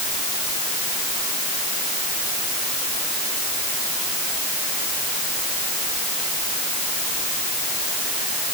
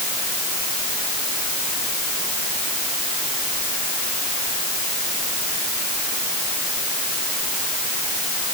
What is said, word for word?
(no speech)